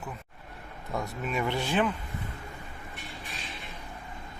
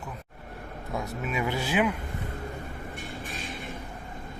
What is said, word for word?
Так, змінив режим.